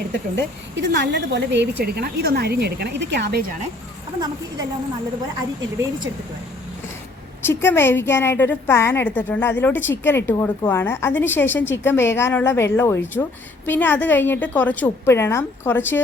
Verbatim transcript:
എടുത്തിട്ടുണ്ട്. ഇത് നല്ലതുപോലെ വേവിച്ചെടുക്കണം. ഇതൊന്ന് അരിഞ്ഞെടുക്കണം. ഇത് ക്യാബേജാണ്. അപ്പം നമുക്ക് ഇതെല്ലാം ഒന്ന് നല്ലതുപോലെ അരി വേവിച്ചെടുത്തിട്ട് വരാം. ചിക്കൻ വേവിക്കാനായിട്ടൊരു പാൻ എടുത്തിട്ടുണ്ട്. അതിലോട്ട് ചിക്കൻ ഇട്ട് കൊടുക്കുവാണ്. അതിനുശേഷം ചിക്കൻ വേകാനുള്ള വെള്ളം ഒഴിച്ചു. പിന്നെ അത് കഴിഞ്ഞിട്ട് കുറച്ച് ഉപ്പിടണം, കുറച്ച്